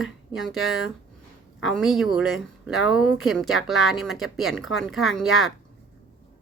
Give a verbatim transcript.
ยังจะเอาไม่อยู่เลยแล้วเข็มจักรลานี่มันจะเปลี่ยนค่อนข้างยาก